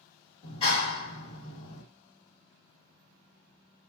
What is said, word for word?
(no speech)